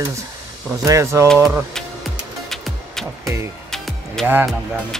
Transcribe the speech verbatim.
processor. Okay. Ayan ang gamit